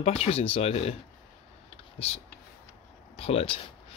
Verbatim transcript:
batteries inside here. Let's pull it.